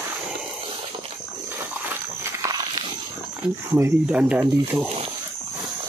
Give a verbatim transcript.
May daan-daan dito.